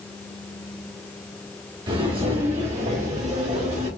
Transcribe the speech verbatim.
(no speech)